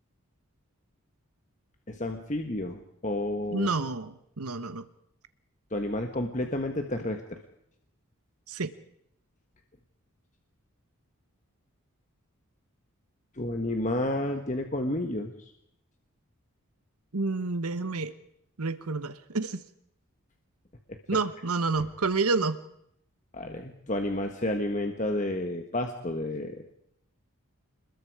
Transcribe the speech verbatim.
¿Es anfibio o No, no, no, no. tu animal es completamente terrestre? Sí. ¿Tu animal tiene colmillos? Mm, déjame recordar. No, no, no, no. Colmillos no. Vale. ¿Tu animal se alimenta de pasto, de,